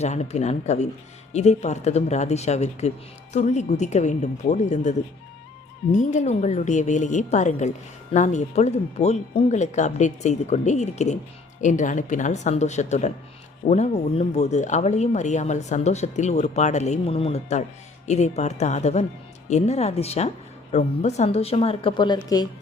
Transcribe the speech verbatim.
அனுப்பினான் கவின். இதை பார்த்ததும் ராதிஷாவிற்கு துள்ளி குதிக்க வேண்டும் போல் இருந்தது. நீங்கள் உங்களுடைய வேலையை பாருங்கள், நான் எப்பொழுதும் போல் உங்களுக்கு அப்டேட் செய்து கொண்டே இருக்கிறேன் என்று அனுப்பினாள் சந்தோஷத்துடன். உணவு உண்ணும்போது அவளையும் அறியாமல் சந்தோஷத்தில் ஒரு பாடலை முணுமுணுத்தாள். இதை பார்த்த ஆதவன், என்ன ராதிஷா, ரொம்ப சந்தோஷமா இருக்க போல இருக்கே